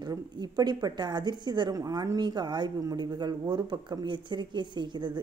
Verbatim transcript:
இப்படிப்பட்ட அதிர்ச்சி தரும் ஆன்மீக ஆய்வு முடிவுகள் ஒரு பக்கம் எச்சரிக்கை செய்கிறது.